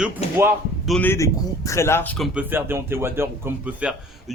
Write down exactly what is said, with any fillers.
de pouvoir donner des coups très larges comme peut faire Deontay Wilder ou comme peut faire